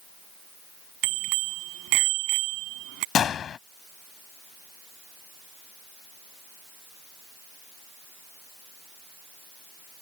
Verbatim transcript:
(no speech)